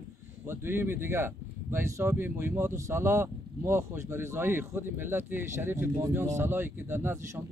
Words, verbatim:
و دویمی دیگه به حساب مهمات و صلاح ما خوش به رضایی خود ملت شریف بامیان صلاحی که در نزدشان